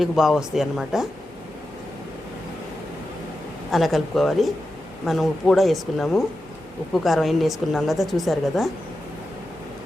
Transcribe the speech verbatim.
మీకు బాగా వస్తాయి అన్నమాట. అలా కలుపుకోవాలి. మనం ఉప్పు కూడా వేసుకున్నాము, ఉప్పు కారం అన్నీ వేసుకున్నాం కదా, చూసారు కదా.